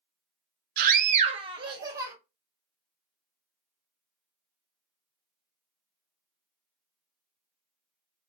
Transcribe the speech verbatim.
(no speech)